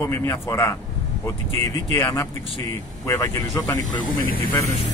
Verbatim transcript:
Ακόμη μια φορά ότι και η δίκαιη ανάπτυξη που ευαγγελιζόταν η προηγούμενη κυβέρνηση